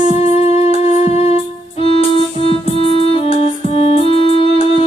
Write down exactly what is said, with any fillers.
(no speech)